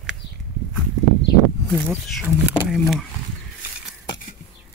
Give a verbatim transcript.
І от що ми маємо